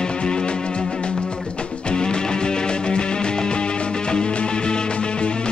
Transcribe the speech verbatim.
(no speech)